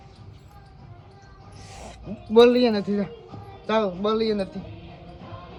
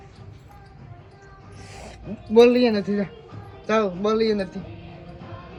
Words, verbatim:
બોલીએ નથી, ચાલો બોલીએ નથી.